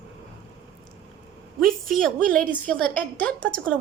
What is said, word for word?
We feel, we ladies feel that at that particular